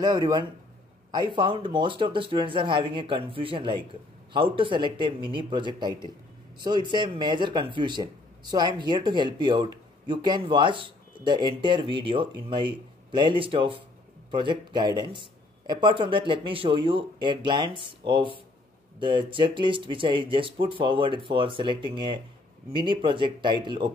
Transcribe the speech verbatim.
Hello everyone, I found most of the students are having a confusion like how to select a mini project title. So it's a major confusion. So I am here to help you out. You can watch the entire video in my playlist of project guidance. Apart from that, let me show you a glance of the checklist which I just put forward for selecting a mini project title.